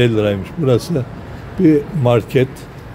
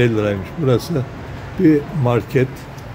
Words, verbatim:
elli liraymış. Burası bir market.